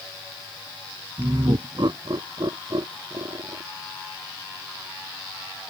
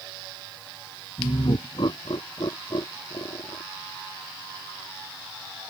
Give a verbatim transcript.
(no speech)